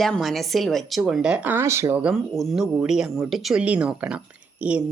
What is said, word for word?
മനസ്സിൽ വച്ചുകൊണ്ട് ആ ശ്ലോകം ഒന്നുകൂടി അങ്ങോട്ട് ചൊല്ലി നോക്കണം.